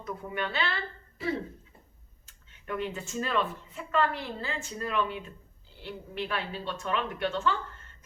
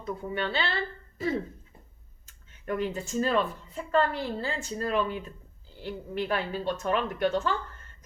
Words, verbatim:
또 보면은 여기 이제 지느러미, 색감이 있는 지느러미가 있는 것처럼 느껴져서